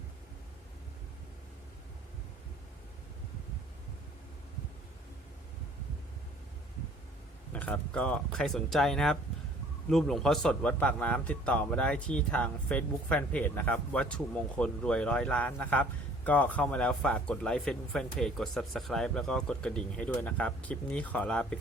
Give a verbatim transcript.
นะครับก็ใครสนใจนะครับรูปหลวงพ่อสดวัดปากน้ำติดต่อมาได้ที่ทาง Facebook Fanpage นะครับวัตถุมงคลรวยร้อยล้านนะครับก็เข้ามาแล้วฝากกดไลค์ Facebook Fanpage กด Subscribe แล้วก็กดกระดิ่งให้ด้วยนะครับคลิปนี้ขอลาไป